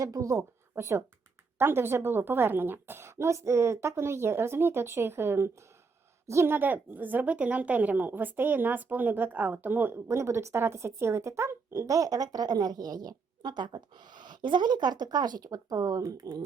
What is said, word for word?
було. Ось о, там, де вже було повернення. Ну, ось е, так воно і є. Розумієте, от що їх... Е, їм треба зробити нам темряву, вести нас повний блекаут. Тому вони будуть старатися цілити там, де електроенергія є. Отак от. І взагалі карти кажуть, от по